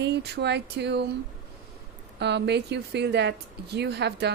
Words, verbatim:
may try to uh, make you feel that you have done